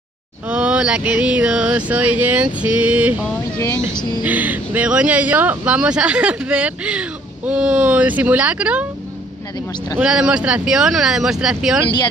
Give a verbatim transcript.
Hola queridos, soy Jenchi. Hoy Jenchi. Begoña y yo vamos a hacer un simulacro. Una demostración. Una demostración, una demostración. El día